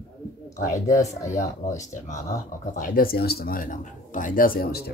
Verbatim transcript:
قاعدة ayaa loo isticmaalaa oo ka qaacidaas ayaan isticmaalayna marka qaacidaas ayaan